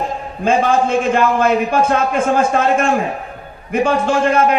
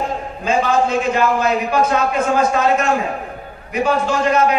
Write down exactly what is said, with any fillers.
मैं बात लेके जाऊंगा। विपक्ष आपके समझ कार्यक्रम है, विपक्ष दो जगह